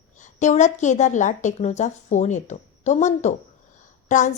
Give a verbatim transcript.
तेवढ्यात केदारला टेक्नोचा फोन येतो. तो म्हणतो, ट्रान्स